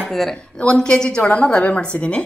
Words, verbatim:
ಒಂದ್ ಕೆಜಿ ಜೋಳನ ರವೆ ಮಾಡಿಸಿದೀನಿ.